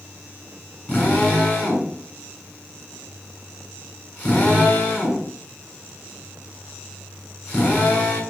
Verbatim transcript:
(no speech)